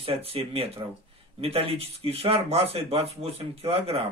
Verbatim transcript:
пятьдесят семь метров. Металлический шар массой двадцать восемь килограмм.